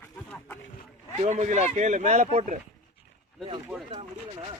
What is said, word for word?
சிவமுகிலா கேளு மேல போட்டுரு போடு